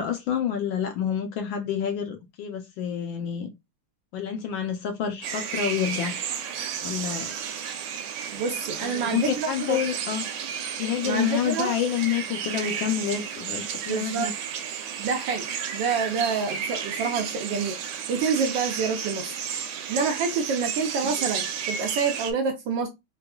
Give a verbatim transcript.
أصلًا والّا لأ، ما هو ممكن حد يهاجر أوكي، بس يعني والّا أنتِ مع إن السفر فترة ويرجع والّا بُصّي، أنا مع ممكن الهجرة في حد نقطة آه، يهاجر مع ويعمل بقى الهجرة عيلة هناك وكده ويكمّل وهي وهي شغّالة بالضبط، هناك. ده حلو، ده ده ش بصراحة شيء جميل، وتنزل بقى زيارات لمصر، إنّما حتّة إنّك أنت مثلًا تبقى سايب أولادك في مصر